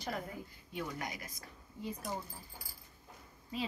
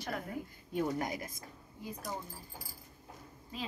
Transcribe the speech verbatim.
अच्छा लग रहा है। ये उड़ना आएगा इसका, ये इसका उड़ना है। नहीं